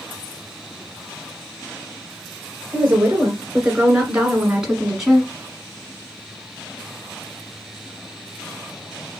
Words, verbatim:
He was a widower with a grown-up daughter when I took him to church.